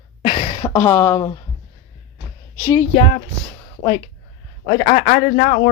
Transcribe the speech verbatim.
um, she yapped, like, like, I, I did not order